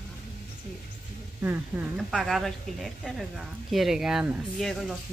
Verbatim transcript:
Sí, sí. Uh-huh. Hay que pagar alquiler, quiere ganas. Quiere ganas. Llego los